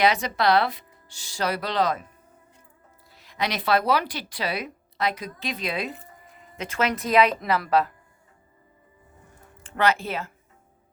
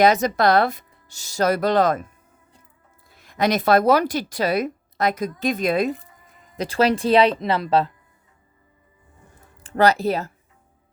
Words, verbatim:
As above, so below. And if I wanted to, I could give you the twenty-eight number right here.